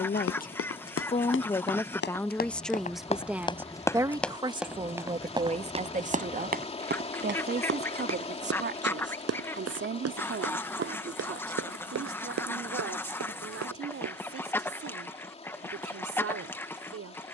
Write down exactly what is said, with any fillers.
lake, formed where one of the boundary streams was dammed. Very crestfallen were the boys as they stood up, their faces covered with scratches, and Sandy's hands covered with cut. These threatening words, uniting their ceased to sing, became silent.